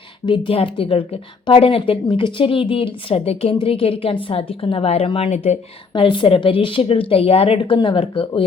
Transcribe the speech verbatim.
വിദ്യാർത്ഥികൾക്ക് പഠനത്തിൽ മികച്ച രീതിയിൽ ശ്രദ്ധ കേന്ദ്രീകരിക്കാൻ സാധിക്കുന്ന വാരമാണിത്. മത്സര പരീക്ഷകൾ തയ്യാറെടുക്കുന്നവർക്ക്